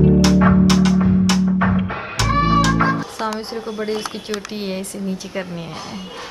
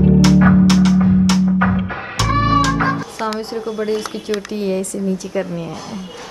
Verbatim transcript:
सामने को बड़ी उसकी चोटी है, इसे नीचे करनी है।